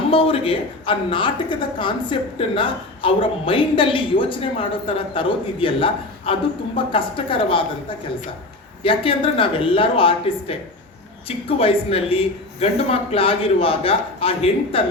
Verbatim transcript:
ನಮ್ಮವರಿಗೆ ಆ ನಾಟಕದ ಕಾನ್ಸೆಪ್ಟನ್ನ ಅವರ ಮೈಂಡಲ್ಲಿ ಯೋಚನೆ ಮಾಡೋ ಥರ ತರೋದಿದೆಯಲ್ಲ, ಅದು ತುಂಬ ಕಷ್ಟಕರವಾದಂಥ ಕೆಲಸ. ಯಾಕೆಂದರೆ ನಾವೆಲ್ಲರೂ ಆರ್ಟಿಸ್ಟೇ. ಚಿಕ್ಕ ವಯಸ್ಸಿನಲ್ಲಿ ಗಂಡು ಮಕ್ಕಳಾಗಿರುವಾಗ ಆ ಹೆಣ್ತನ